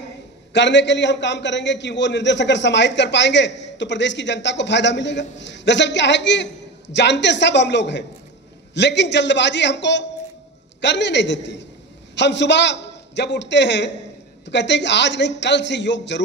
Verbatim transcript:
करने के लिए हम काम करेंगे कि वो निर्देश अगर समाहित कर पाएंगे तो प्रदेश की जनता को फायदा मिलेगा। दरअसल क्या है कि जानते सब हम लोग हैं, लेकिन जल्दबाजी हमको करने नहीं देती। हम सुबह जब उठते हैं तो कहते हैं कि आज नहीं कल से योग जरूर